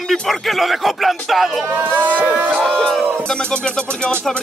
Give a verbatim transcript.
¿Y por qué lo dejó plantado? Me convierto porque vas a ver.